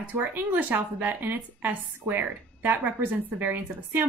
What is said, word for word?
to our English alphabet, and it's S squared. That represents the variance of a sample